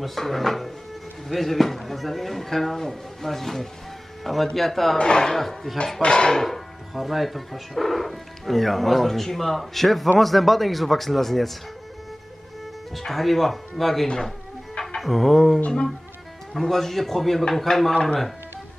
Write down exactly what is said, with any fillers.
Mas veja bem, mas ali é um canal básico. A dieta ich habe Spaß gemacht. Ja. Chef, warum hast du dein Bart eigentlich so wachsen lassen jetzt? Ich kann nicht wagen. Oh. Ich muss probieren, bekommen kein Mal.